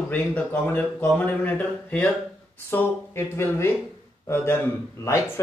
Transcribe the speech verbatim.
bring the common common denominator here, so it will be uh, then like